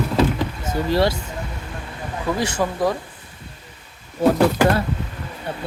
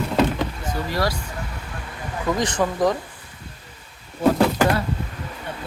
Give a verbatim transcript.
So viewers, খুবই সুন্দর ওয়ার্ডরোবটা।